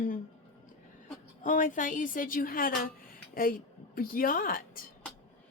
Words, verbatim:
Mm. Oh, I thought you said you had a, a yacht.